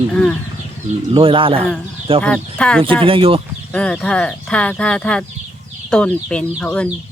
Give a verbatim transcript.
โรยล่าแล้วแต่ผมยังคิดยังอยู่เออถ้าถ้าถ้าถ้าต้นเป็นเขาเอิ้น